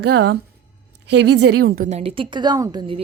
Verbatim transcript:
గా హెవీ జరీ ఉంటుందండి, థిక్గా ఉంటుంది ఇది.